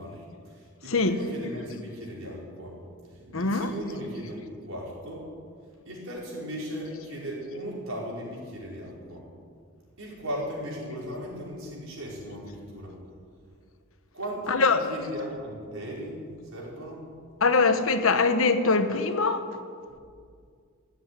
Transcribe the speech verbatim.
Sì. richiede mezzo bicchiere di acqua, il Mh-mh. secondo richiede un quarto, il terzo invece chiede un ottavo di bicchiere di acqua, il quarto invece vuole solamente un sedicesimo addirittura. Quanti Allo bicchieri di acqua interi servono? allora aspetta, hai detto il primo?